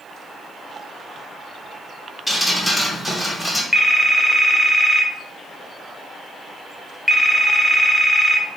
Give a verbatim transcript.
(no speech)